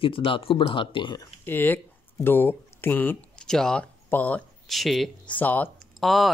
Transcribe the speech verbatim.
की तादाद को बढ़ाते हैं। एक, दो, तीन, चार, पाँच, छः, सात, आठ।